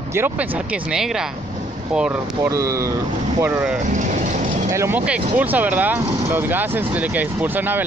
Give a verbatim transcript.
quiero pensar que es negra por, por, por el humo que expulsa, ¿verdad? Los gases de que expulsa una